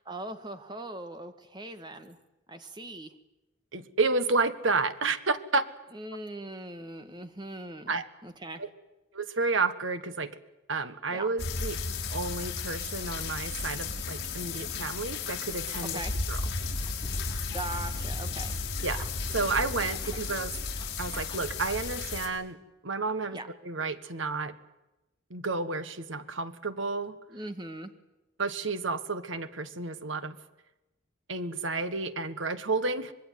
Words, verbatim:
Oh, ho, ho. Okay, then. I see. I it was like that. Mm, I mhm. M'kay. it was very awkward 'cause, like, um, I Yeah. was the only person on my side of, like, immediate family that could attend the Okay. funeral. Gotcha, okay. Yeah, so I went because I was I was like, "Look, I understand my mom has Yeah. every right to not go where she's not comfortable, Mhm. but she's also the kind of person who has a lot of anxiety and grudge holding."